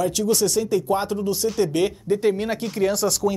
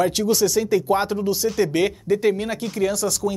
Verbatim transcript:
O artigo sessenta e quatro do C T B determina que crianças com